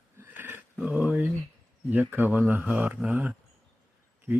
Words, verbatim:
Ой, яка вона гарна, а?